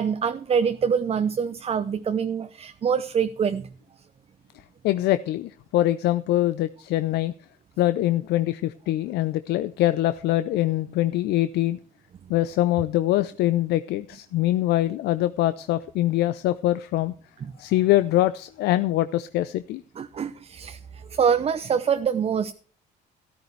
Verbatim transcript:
and unpredictable monsoons have becoming more frequent. Exactly. For example, the Chennai flood in twenty fifty and the Kla- Kerala flood in twenty eighteen were some of the worst in decades. Meanwhile, other parts of India suffer from severe droughts and water scarcity. Farmers suffer the most.